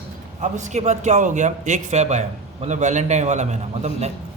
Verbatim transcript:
अब इसके बाद क्या हो गया, एक फेब आया, मतलब वैलेंटाइन वाला महीना, मतलब